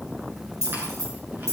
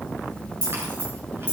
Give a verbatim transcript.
(no speech)